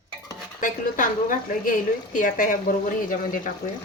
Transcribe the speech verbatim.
एक किलो तांदूळ घातलं गेलोय ती आता ह्या बरोबर ह्याच्यामध्ये टाकूया.